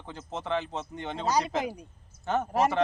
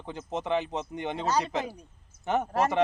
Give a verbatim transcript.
కొంచెం పూత రాలిపోతుంది ఇవన్నీ కూడా చెప్పారు. పూత